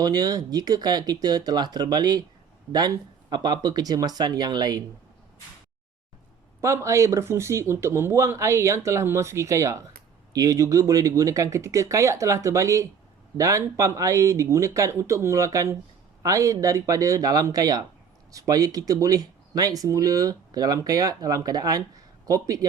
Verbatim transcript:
Contohnya, jika kayak kita telah terbalik dan apa-apa kecemasan yang lain. Pam air berfungsi untuk membuang air yang telah memasuki kayak. Ia juga boleh digunakan ketika kayak telah terbalik dan pam air digunakan untuk mengeluarkan air daripada dalam kayak supaya kita boleh naik semula ke dalam kayak dalam keadaan kokpit yang